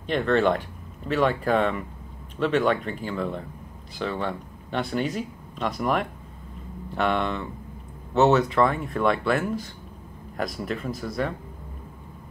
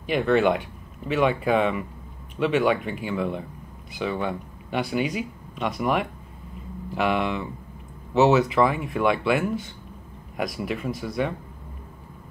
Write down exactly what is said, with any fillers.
Yeah, very light. It'd be like um, a little bit like drinking a Merlot. So um, nice and easy, nice and light. Uh, well worth trying if you like blends. Has some differences there.